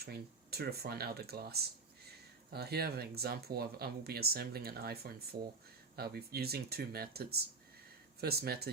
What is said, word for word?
screen to the front outer glass. Uh, here I have an example of I will be assembling an iPhone four uh, with using two methods. First method,